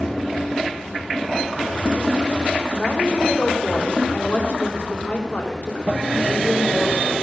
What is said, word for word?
Now we will go forward and what is the white butter to